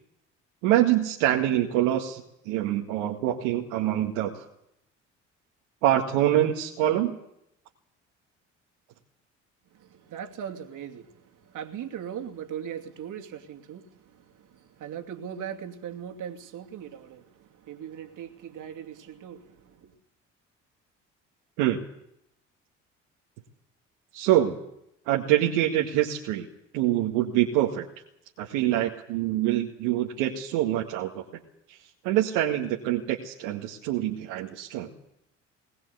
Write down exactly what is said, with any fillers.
Imagine standing in Colosseum or walking among the Parthenon's column. That sounds amazing. I've been to Rome, but only as a tourist rushing through. I'll have to go back and spend more time soaking it all in. Maybe even take a guided history tour. Hmm. So, a dedicated history tour would be perfect. I feel like you will you would get so much out of it. Understanding the context and the story behind the stone.